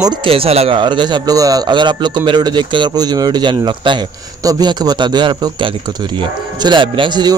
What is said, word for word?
Mode कैसा लगा। और अगर आप लोग अगर आप लोग को मेरा वीडियो देख के अगर आप लोग मेरा वीडियो जानने लगता है तो अभी आके बता दो यार आप लोग क्या दिक्कत हो रही है। चलो बिना किसी